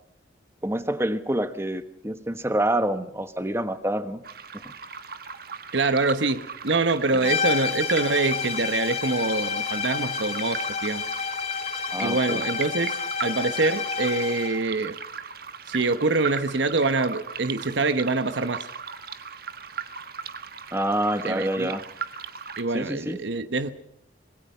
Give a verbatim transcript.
como esta película que tienes que encerrar o, o salir a matar, ¿no? Claro, algo así. No, no, pero esto no, esto no es gente real, es como fantasmas o monstruos, digamos. Ah, y bueno, okay. Entonces, al parecer, eh, si ocurre un asesinato, van a, se sabe que van a pasar más. Ah, ya, ya, ya. Y bueno, sí, sí, sí. De, de eso